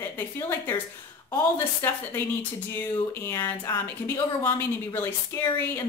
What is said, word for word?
They feel like there's all this stuff that they need to do, and um, it can be overwhelming and be really scary. And